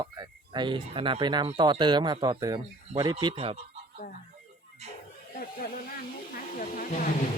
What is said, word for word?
ไอ้อันนั้นไปนำต่อเติมครับต่อเติมบ่ได้ปิดครับแต่แต่โรงงานนี้ขายเกี่ยวกับ